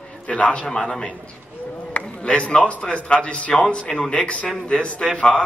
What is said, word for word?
de large manamento. Les nostres tradicions en un exemp d'este fa